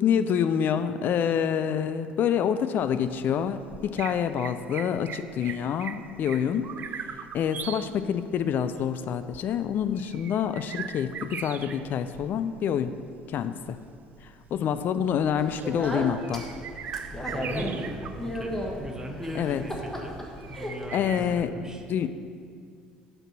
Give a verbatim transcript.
Niye duyulmuyor? Ee, böyle orta çağda geçiyor. Hikaye bazlı, açık dünya bir oyun. Ee, savaş mekanikleri biraz zor sadece. Onun dışında aşırı keyifli, güzel de bir hikayesi olan bir oyun kendisi. O zaman sana bunu önermiş bile olayım hatta. Güzel bir Evet. seçim. Dünya Ee, dü-